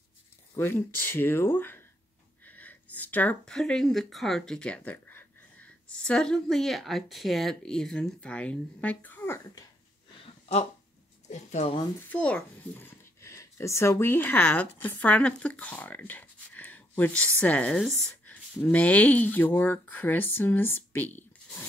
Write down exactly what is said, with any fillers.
going to start putting the car together. Suddenly, I can't even find my card. Oh, it fell on the floor. So we have the front of the card, which says, "May your Christmas be."